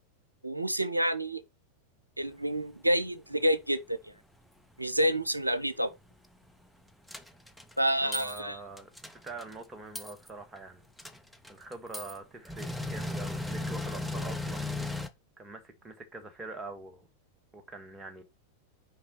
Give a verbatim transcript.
وموسم يعني من جيد لجيد جدا يعني، مش زي الموسم اللي قبليه طبعا. ف هو فعلا نقطة مهمة أوي بصراحة، يعني الخبرة تفرق جامد أوي. فليك واخد أبطال أصلا، كان ماسك مسك كذا فرقة و... وكان يعني